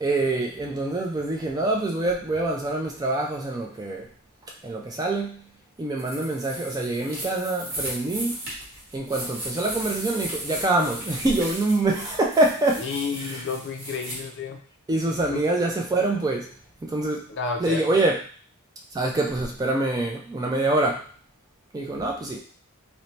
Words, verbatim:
Eh, entonces pues dije, no, pues voy a, voy a avanzar a mis trabajos en lo que, en lo que sale. Y me manda un mensaje, o sea, llegué a mi casa, prendí. En cuanto empezó la conversación me dijo, ya acabamos. Y yo no me... Y lo fue increíble, tío. Y sus amigas ya se fueron, pues. Entonces ah, okay. le dije, oye, ¿sabes qué? Pues espérame una media hora. Y dijo, no, pues sí.